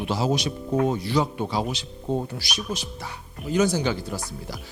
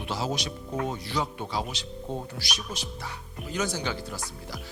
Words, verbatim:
하고 싶고 유학도 가고 싶고 좀 쉬고 싶다, 뭐 이런 생각이 들었습니다.